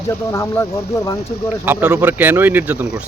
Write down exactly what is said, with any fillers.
নির্যাতন, হামলা, ঘরদুয়ার ভাঙচুর করে। আপনার উপরে কেন এই নির্যাতন করছে?